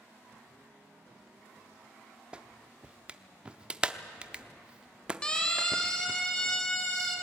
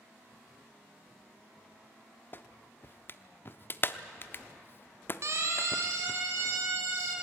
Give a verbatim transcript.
(no speech)